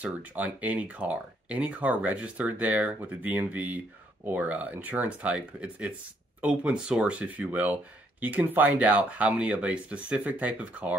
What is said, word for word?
search on any car. Any car registered there with the D M V or uh, insurance type, it's, it's open source, if you will. You can find out how many of a specific type of car